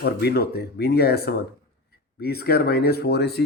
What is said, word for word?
और भिन्न होते हैं, भिन्न या असमान। बी स्क्वायर माइनस फोर ए सी